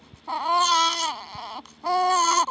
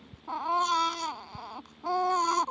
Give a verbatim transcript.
(no speech)